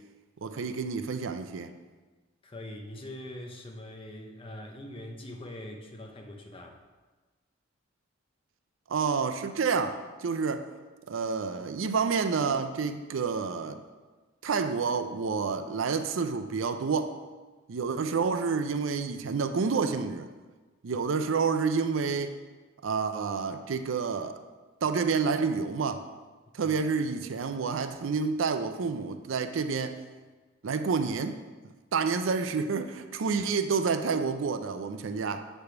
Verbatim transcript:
我可以跟你分享一些。可以。你是什么呃因缘际会去到泰国去的啊？哦，是这样，就是呃，一方面呢，这个泰国我来的次数比较多，有的时候是因为以前的工作性质，有的时候是因为啊、这个到这边来旅游嘛，特别是以前我还曾经带我父母在这边来过年，大年三十、初一都在泰国过的，我们全家。